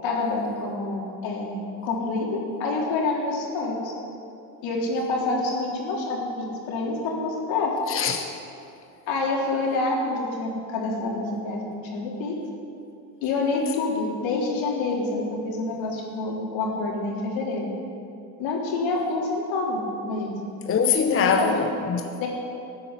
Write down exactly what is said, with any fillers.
estava dando como, eh, concluído, aí eu fui olhar meus sonhos. E eu tinha passado somente uma chave Pix pra eles para o meu C P F. Aí eu fui olhar, porque eu tinha cadastrado o C P F com chave Pix, e olhei tudo, desde janeiro, sabe, que eu fiz um negócio, tipo, o acordo em fevereiro. Não tinha um centavo na lista. Um centavo?